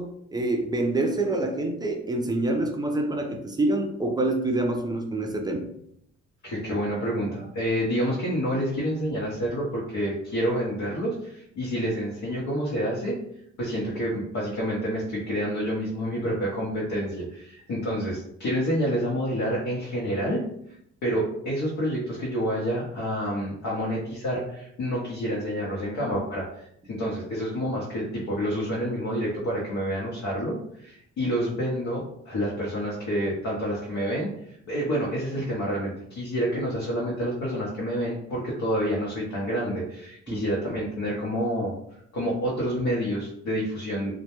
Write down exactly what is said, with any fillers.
eh, vendérselo a la gente, enseñarles cómo hacer para que te sigan, o cuál es tu idea más o menos con este tema? Qué, qué buena pregunta. Eh, digamos que no les quiero enseñar a hacerlo porque quiero venderlos y si les enseño cómo se hace, pues siento que básicamente me estoy creando yo mismo mi propia competencia. Entonces, quiero enseñarles a modelar en general, pero esos proyectos que yo vaya a, mm, a monetizar, no quisiera enseñarlos en Canva. Entonces, eso es como más que tipo, los uso en el mismo directo para que me vean usarlo y los vendo a las personas que, tanto a las que me ven, eh, bueno, ese es el tema realmente. Quisiera que no sea solamente a las personas que me ven porque todavía no soy tan grande. Quisiera también tener como, como otros medios de difusión